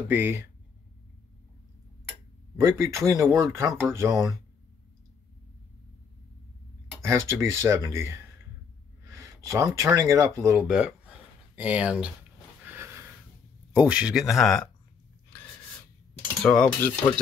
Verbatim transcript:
be right between the word comfort zone has to be seventy. So I'm turning it up a little bit, and oh, she's getting hot. So I'll just put